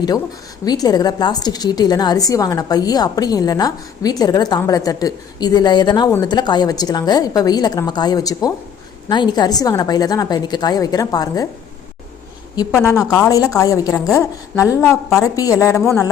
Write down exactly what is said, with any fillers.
வீட்டில் இருக்கிற plastic sheet இல்லைனா அரிசி வாங்கின பை, அப்படியும் இல்லைனா வீட்டில் இருக்கிற தாம்பலத்தட்டு, இதில் எதனா ஒன்றுத்தில் காய வச்சுக்கலாங்க. இப்போ வெயிலுக்கு நம்ம காய வச்சுப்போம். நான் இன்றைக்கி அரிசி வாங்கின பையில் தான் நான் இப்போ இன்றைக்கி காய வைக்கிறேன் பாருங்கள். இப்போ நான் நான் காலையில் காய வைக்கிறேங்க. நல்லா பரப்பி எல்லா இடமும் நல்லா